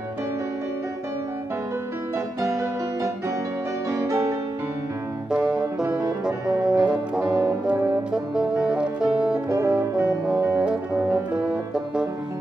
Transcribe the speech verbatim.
(no speech)